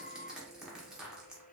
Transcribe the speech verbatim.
(no speech)